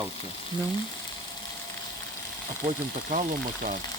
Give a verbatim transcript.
Ну. А потім така ломота.